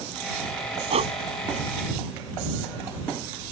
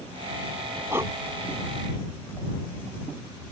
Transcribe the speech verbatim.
(no speech)